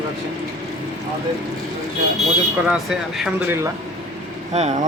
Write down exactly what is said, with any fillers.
আমাদের মজুত করা আছে আলহামদুলিল্লাহ। হ্যাঁ।